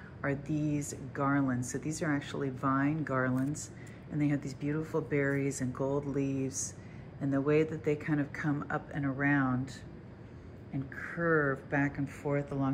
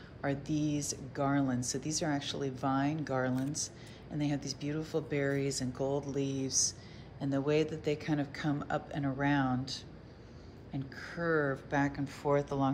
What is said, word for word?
are these garlands. So these are actually vine garlands, and they have these beautiful berries and gold leaves, and the way that they kind of come up and around and curve back and forth along